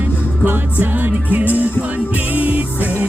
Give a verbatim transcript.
เพราะเธอนั้นคือคนพิเศษ